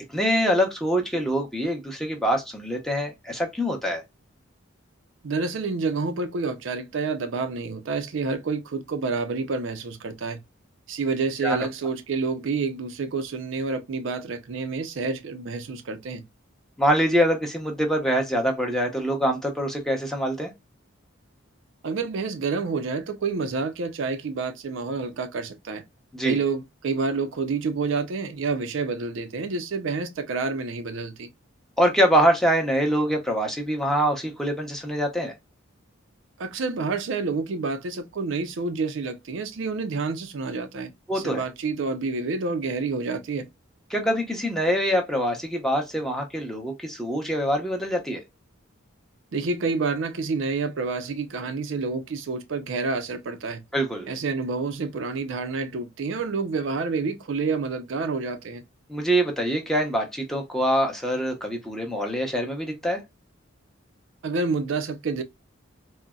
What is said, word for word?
इतने अलग सोच के लोग भी एक दूसरे की बात सुन लेते हैं, ऐसा क्यों होता है? दरअसल इन जगहों पर कोई औपचारिकता या दबाव नहीं होता, इसलिए हर कोई खुद को बराबरी पर महसूस करता है। इसी वजह से ध्यान अलग रखूंगा। सोच के लोग भी एक दूसरे को सुनने और अपनी बात रखने में सहज महसूस करते हैं। मान लीजिए अगर किसी मुद्दे पर बहस ज्यादा बढ़ जाए तो लोग आमतौर पर उसे कैसे संभालते हैं? अगर बहस गर्म हो जाए तो कोई मजाक या चाय की बात से माहौल हल्का कर सकता है। जी। कई लोग कई बार लोग खुद ही चुप हो जाते हैं या विषय बदल देते हैं, जिससे बहस तकरार में नहीं बदलती। और क्या बाहर से आए नए लोग या प्रवासी भी वहाँ उसी खुलेपन से सुने जाते हैं? अक्सर बाहर से आए लोगों की बातें सबको नई सोच जैसी लगती हैं, इसलिए उन्हें ध्यान से सुना जाता है। वो इससे तो है। बातचीत और भी विविध और गहरी हो जाती है। क्या कभी किसी नए या प्रवासी की बात से वहाँ के लोगों की सोच या व्यवहार भी बदल जाती है? देखिए, कई बार ना किसी नए या प्रवासी की कहानी से लोगों की सोच पर गहरा असर पड़ता है। बिल्कुल। ऐसे अनुभवों से पुरानी धारणाएं टूटती हैं और लोग व्यवहार में भी खुले या मददगार हो जाते हैं। मुझे ये बताइए, क्या इन बातचीतों का असर कभी पूरे मोहल्ले या शहर में भी दिखता है? अगर मुद्दा सबके